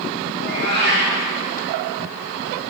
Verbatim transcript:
(no speech)